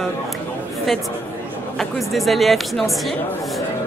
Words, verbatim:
Faites à cause des aléas financiers.